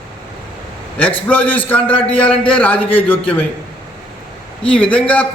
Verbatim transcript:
Explosives contract ఇవ్వాలంటే రాజకీయ జోక్యమే. ఈ విధంగా